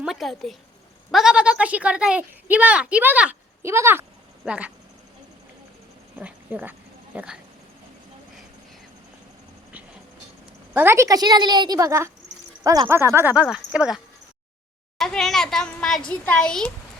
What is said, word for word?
मत करते बघा बघा कशी करत आहे ती बघा ती बघा ती बघा बघा बघा बघा बघा ती कशी झालेली आहे ती बघा बघा बघा बघा बघा ते बघा फ्रेंड आता माझी ताई